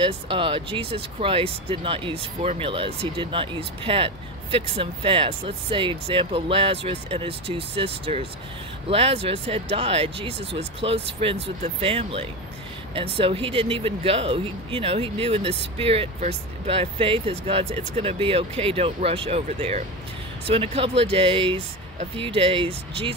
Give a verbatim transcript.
This, uh, Jesus Christ did not use formulas. He did not use pat, fix them fast. Let's say, example, Lazarus and his two sisters. Lazarus had died. Jesus was close friends with the family. And so he didn't even go. He, you know, he knew in the spirit, for, by faith, as God said, it's going to be okay. Don't rush over there. So in a couple of days, a few days, Jesus